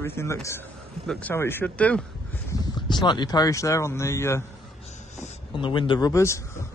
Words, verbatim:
Everything looks looks how it should do. Slightly perished there on the uh, on the window rubbers.